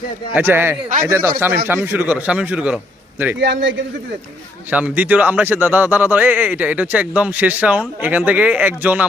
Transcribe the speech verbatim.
আচ্ছা হ্যাঁ এটা দাও শামিম শামিম শুরু করো শামিম শুরু করো শামিম দ্বিতীয় আমরা সে দাদা দাদা দাদা এটা এটা হচ্ছে একদম শেষ রাউন্ড এখান থেকে একজন